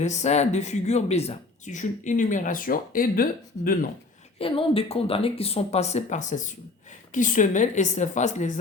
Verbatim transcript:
dessin de figure Béza. C'est une énumération et de, de noms. Les noms des condamnés qui sont passés par session, qui se mêlent et s'effacent les uns